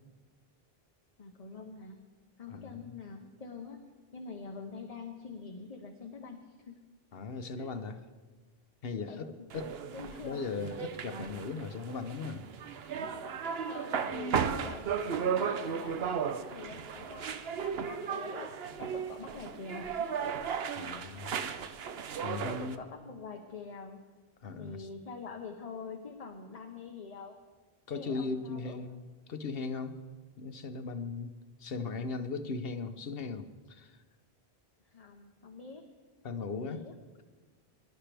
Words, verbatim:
À, cầu lông hả? Không chơi À, môn nào hết trơn á. Nhưng mà giờ gần đây đang suy nghĩ đến việc là xem đá banh. à xem đá banh hả? Hay giờ ít ít đó giờ ít gặp bạn nữ mà xem đá banh lắm nè. Thank you very much. You're with ours. Vẫn bắt vài kèo. Vẫn bắt một vài kèo. À, Thì theo dõi vậy thôi chứ còn đam mê gì đâu. có Chứ đâu chui chui đâu. hang có chui hang không? Xem đá banh xem Hoàng An Anh có chui hang không? Xuống hang không? Không, không biết. Fan mụ á. Không biết.